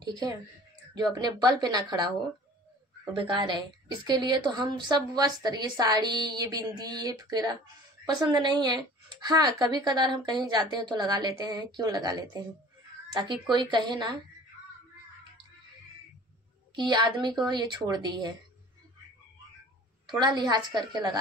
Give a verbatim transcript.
ठीक है। जो अपने बल पे ना खड़ा हो वो बेकार है। इसके लिए तो हम सब वस्त्र, ये साड़ी, ये बिंदी, ये वगैरह पसंद नहीं है। हाँ, कभी कदार हम कहीं जाते हैं तो लगा लेते हैं। क्यों लगा लेते हैं? ताकि कोई कहे ना कि आदमी को ये छोड़ दी है, थोड़ा लिहाज करके लगा